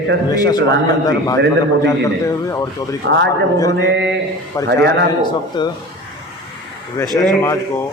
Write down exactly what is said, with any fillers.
प्रधानमंत्री नरेंद्र मोदी जी ने और चौधरी आज जब उन्होंने हरियाणा को विशेष समाज को